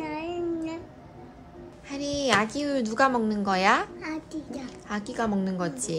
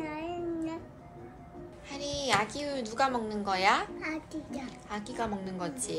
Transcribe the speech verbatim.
하리, 아기 우유 누가 먹는 거야? 아기가. 아기가 먹는 거지.